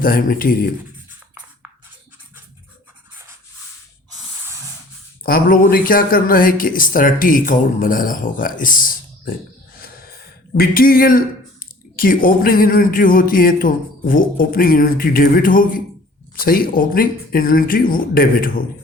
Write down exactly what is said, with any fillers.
the material। आप लोगों ने क्या करना है कि इस तरह टी अकाउंट बनाना होगा। इसमें मटीरियल की ओपनिंग इन्वेंट्री होती है तो वो ओपनिंग इन्वेंट्री डेबिट होगी, सही, ओपनिंग इन्वेंट्री वो डेबिट होगी।